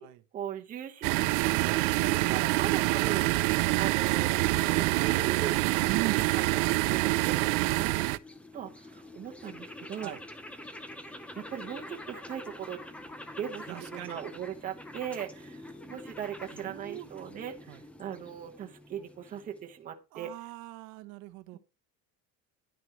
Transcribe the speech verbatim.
はい。こう重心がある分、あの、できるうん。かったりするのかなとは思ったんですけど、はい。やっぱりもうちょっと深いところでもし自分が確かに。溺れちゃって、もし誰か知らない人をね、はい。あの、助けに来させてしまって、ああ、なるほど。